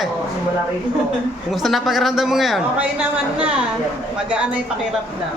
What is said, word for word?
Simula rito. Kumusta na pakiramdam mo ngayon? Okay naman na. Magaan na yung pakiramdam.